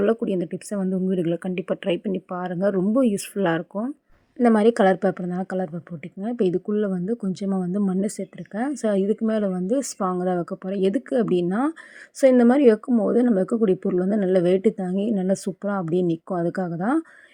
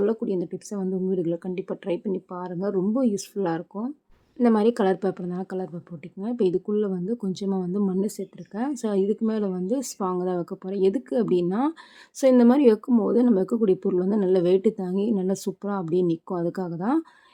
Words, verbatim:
சொல்லக்கூடிய இந்த டிப்ஸை வந்து உங்கள் வீடுகளில் கண்டிப்பாக ட்ரை பண்ணி பாருங்கள். ரொம்ப யூஸ்ஃபுல்லாக இருக்கும். இந்த மாதிரி கலர் பேப்பர் இருந்தாலும் கலர் பேப்பர் போட்டுக்கோங்க. இப்போ இதுக்குள்ளே வந்து கொஞ்சமாக வந்து மண் சேர்த்துருக்கேன். ஸோ இதுக்கு மேலே வந்து ஸ்பாங்கு தான் வைக்க போகிறேன். எதுக்கு அப்படின்னா, ஸோ இந்த மாதிரி வைக்கும்போது நம்ம வைக்கக்கூடிய பொருள் வந்து நல்ல வெயிட்டு தாங்கி நல்லா சூப்பராக அப்படியே நிற்கும். அதுக்காக தான்.